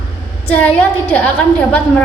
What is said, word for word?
Cahaya tidak akan dapat